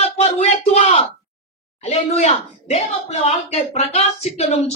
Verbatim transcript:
ஆத்மா உயர்த்துவார். அல்லேலூயா. தேவ பிள்ளை வாழ்க்கை பிரகாசிக்கணும்